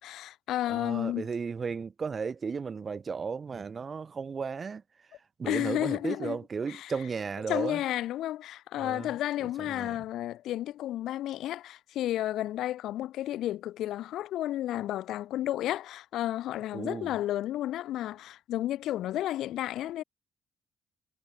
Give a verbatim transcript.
Ờ, Ờm. vậy thì Huyền có thể chỉ cho mình vài chỗ mà nó không quá bị ảnh hưởng bởi thời tiết được hông? Kiểu, trong nhà Trong đồ á. nhà, đúng không? Ờ, thật Ờ, ra nếu kiểu, trong mà, nhà. ờ, Tiến đi cùng ba mẹ á, thì, ờ, gần đây có một cái địa điểm cực kỳ là hot luôn là Bảo tàng Quân đội á. Ờ, họ làm rất là Ồ! lớn luôn á, mà giống như, kiểu, nó rất là hiện đại á, nên